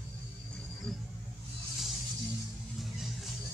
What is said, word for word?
(no speech)